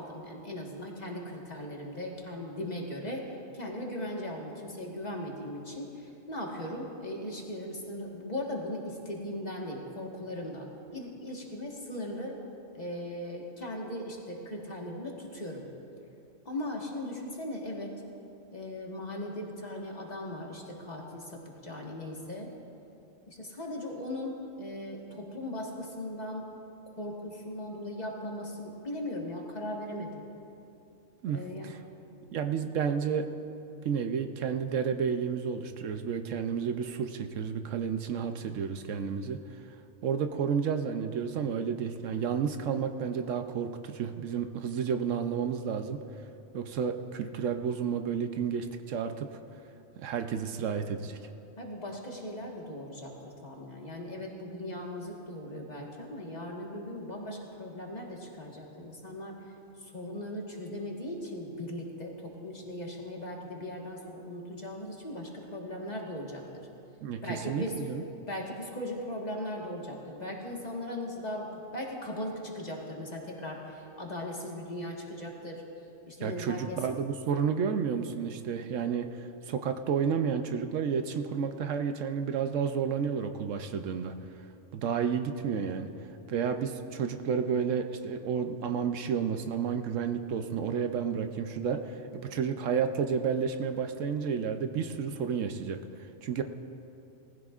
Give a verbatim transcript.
Yani en azından kendi kriterlerimde, kendime göre kendime güvence aldım. Kimseye güvenmediğim için ne yapıyorum? E, ilişkilerim sınırlı. Bu arada bunu istediğimden değil, korkularımdan. İl, ilişkimi sınırlı, e, kendi işte kriterlerimde tutuyorum. Ama şimdi düşünsene, evet, e, mahallede bir tane adam var, işte katil, sapık, cani neyse. İşte sadece onun e, toplum baskısından, korkusundan dolayı yapmamasını bilemiyorum ya, karar veremedim. Ee, yani. Ya biz bence bir nevi kendi derebeyliğimizi oluşturuyoruz. Böyle kendimize bir sur çekiyoruz, bir kalenin içine hapsediyoruz kendimizi. Orada korunacağız zannediyoruz ama öyle değil. Yani yalnız kalmak bence daha korkutucu. Bizim hızlıca bunu anlamamız lazım. Yoksa kültürel bozulma böyle gün geçtikçe artıp herkese sirayet edecek. Hayır, bu başka şeyler de doğuracaktır tahminen. Yani evet, bugün yalnızlık doğuruyor belki ama yarın öbür gün bambaşka problemler de çıkaracaktır. İnsanlar sorunlarını çözemediği için birlikte toplum içinde yaşamayı belki de bir yerden sonra unutacağımız için başka problemler doğacaktır. Belki, belki psikolojik problemler doğacaktır. Belki insanlara nasıl daha, belki kabalık çıkacaktır. Mesela tekrar adaletsiz bir dünya çıkacaktır. İşte ya çocuklarda herkes... bu sorunu görmüyor musun işte? Yani sokakta oynamayan çocuklar iletişim kurmakta her geçen gün biraz daha zorlanıyorlar okul başladığında. Bu daha iyi gitmiyor yani. Veya biz çocukları böyle işte o aman bir şey olmasın, aman güvenlikte olsun, oraya ben bırakayım şu da. E bu çocuk hayatla cebelleşmeye başlayınca ileride bir sürü sorun yaşayacak. Çünkü